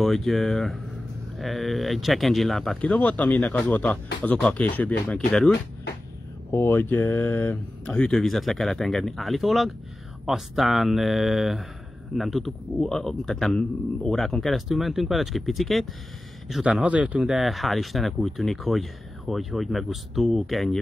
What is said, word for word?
hogy egy check engine lámpát kidobott, aminek az volt az oka, a későbbiekben kiderült, hogy a hűtővizet le kellett engedni állítólag, aztán nem tudtuk, tehát nem órákon keresztül mentünk vele, csak egy picikét, és utána hazajöttünk, de hál' Istennek úgy tűnik, hogy, hogy, hogy megúsztuk ennyi.